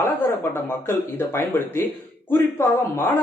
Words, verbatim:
பலதரப்பட்ட மக்கள் இதை பயன்படுத்தி குறிப்பாக மாணவ